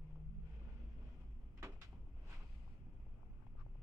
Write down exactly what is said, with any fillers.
(no speech)